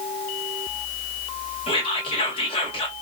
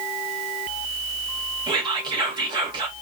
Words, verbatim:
We like you know the